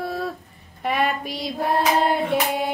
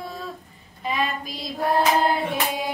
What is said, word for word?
Happy birthday.